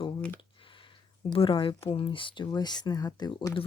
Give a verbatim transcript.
використовують. Убираю повністю весь негатив.